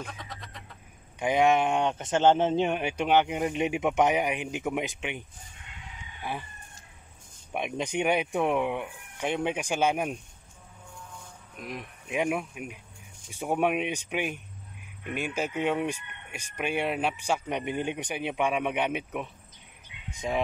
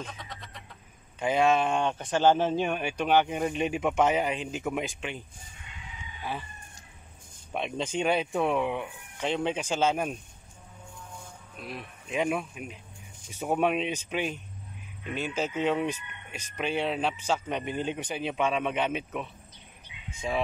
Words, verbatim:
Kaya kasalanan nyo, itong aking Red Lady papaya ay hindi ko ma-spray. Ah, pag nasira ito, kayo may kasalanan. Mm, yan no, gusto ko mang i-spray. Hinihintay ko yung sprayer knapsack na binili ko sa inyo para magamit ko. So